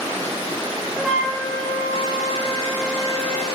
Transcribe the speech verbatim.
(no speech)